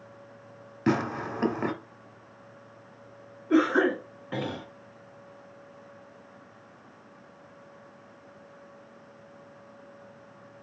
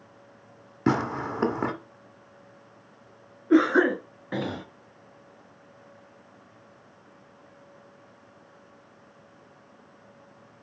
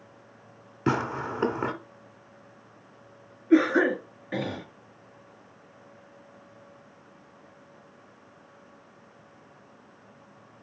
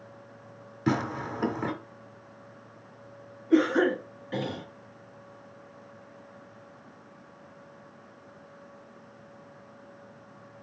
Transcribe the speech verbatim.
(no speech)